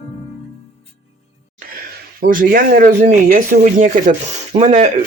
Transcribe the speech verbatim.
Боже, я не розумію. Я сьогодні як этот... У мене